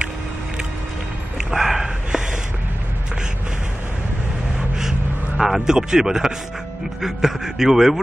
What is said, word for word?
아, 안 뜨겁지? 맞아. 이거 왜